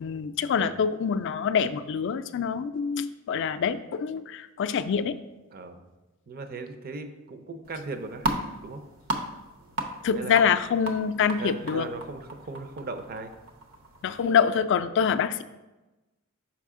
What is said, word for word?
Ừm, chứ còn là tôi cũng muốn nó đẻ một lứa cho nó, gọi là, đấy, cũng có trải nghiệm ấy. Ờ, nhưng mà thế thế thì cũng cũng can thiệp được á, đúng không? Thực Hay là ra là không can hay thiệp hay là được. nó không không không không đậu thai? Nó không đậu thôi, còn tôi hỏi bác sĩ